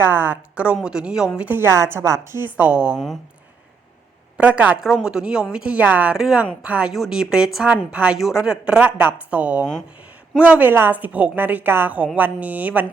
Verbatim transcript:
กาศกรมอุตุนิยมวิทยาฉบับที่สองประกาศกรมอุตุนิยมวิทยาเรื่องพายุดีเพรสชันพายุระดับสองเมื่อเวลา สิบหกนาฬิกาของวันนี้วัน